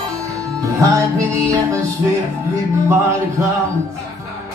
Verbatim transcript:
Hype in the atmosphere, hidden by the clouds.